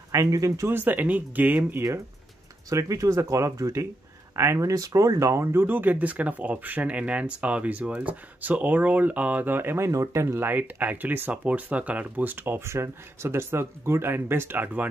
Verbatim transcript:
and you can choose the any game here. So let me choose the Call of Duty. And when you scroll down, you do get this kind of option, enhance uh, visuals. So overall, uh, the M I Note ten Lite actually supports the color boost option. So that's the good and best advantage.